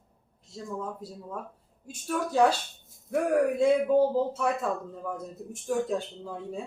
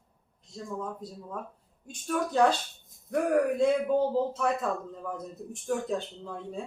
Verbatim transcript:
Pijamalar pijamalar. üç dört yaş böyle bol bol tayt aldım Nebahat'cığım. üç dört yaş bunlar yine.